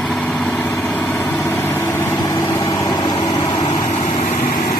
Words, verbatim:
(no speech)